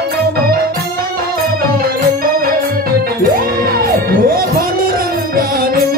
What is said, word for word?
(no speech)